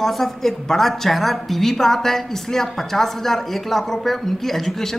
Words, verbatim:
cos of एक बड़ा चेहरा टीवी पे आता है, इसलिए आप पचास हजार एक लाख रुपए उनकी एजुकेशन